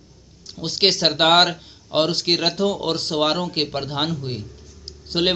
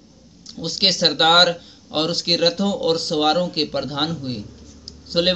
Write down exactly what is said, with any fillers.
उसके सरदार और उसके रथों और सवारों के प्रधान हुए।